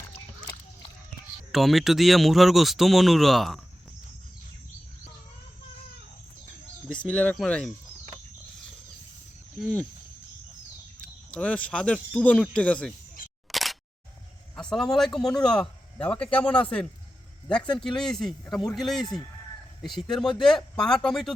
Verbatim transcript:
Tomato দিয়ে মুরহার গোস্ত মনুরা। বিসমিল্লাহির রহমানির রহিম। হুম স্বাদের তুবন উঠতে গেছে। আসসালামু আলাইকুম মনুরা, দেওয়াকে কেমন আছেন? দেখছেন কি লইয়েছি? একটা মুরগি লইয়েছি। এই শীতের মধ্যে পাহা টমেটো